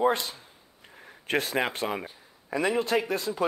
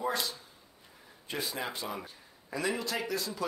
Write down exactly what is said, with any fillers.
course, just snaps on there. And then you'll take this and put